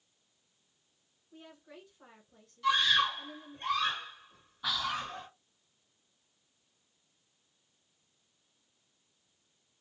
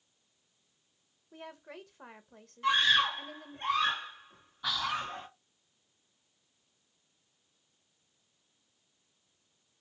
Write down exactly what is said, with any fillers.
We have great fireplaces, and in the